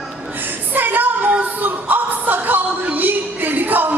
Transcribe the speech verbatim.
Selam olsun aksakallı yiğit delikanlı.